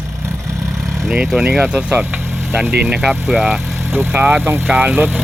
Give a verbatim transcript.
นี้ตัวนี้ก็ทดสอบดันดินนะครับเผื่อลูกค้าต้องการลด